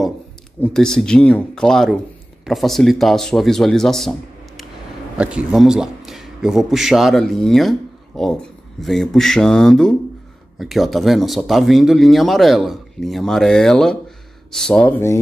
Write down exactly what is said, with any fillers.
um tecidinho claro para facilitar a sua visualização. Aqui, vamos lá. Eu vou puxar a linha, ó, venho puxando, aqui ó, tá vendo? Só tá vindo linha amarela, linha amarela, só vem